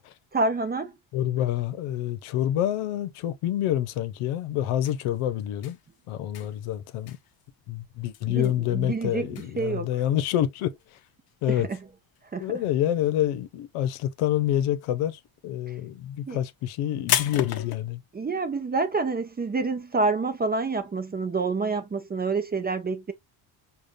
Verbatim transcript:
Tarhana. Çorba, e, çorba çok bilmiyorum sanki ya. Böyle hazır çorba biliyorum. Ha, onları zaten Bil- biliyorum demek de bilecek bir şey herhalde yok. yanlış olur. Evet. Öyle yani öyle açlıktan ölmeyecek kadar e, birkaç bir şey biliyoruz yani. Ya biz zaten hani sizlerin sarma falan yapmasını, dolma yapmasını öyle şeyler bekliyoruz.